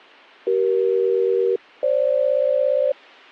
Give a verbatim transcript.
(no speech)